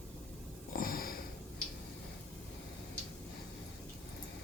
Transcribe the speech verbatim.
(no speech)